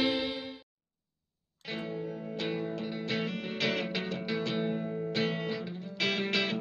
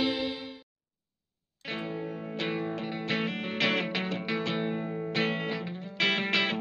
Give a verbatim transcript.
(no speech)